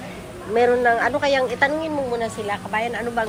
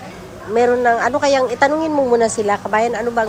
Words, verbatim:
meron ng, ano kayang, itanungin mo muna sila, kabayan, ano ba